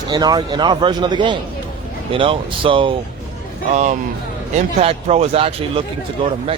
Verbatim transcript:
in our in our version of the game, you know. So um, Impact Pro is actually looking to go to Mexico.